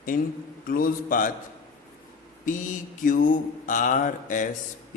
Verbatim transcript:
in closed path P Q R S P